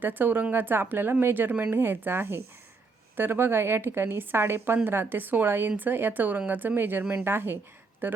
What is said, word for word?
त्या चौरंगाचा आपल्याला मेजरमेंट घ्यायचं आहे। तर बघा या ठिकाणी साडे पंधरा ते सोळा इंच या चौरंगाचं मेजरमेंट आहे। तर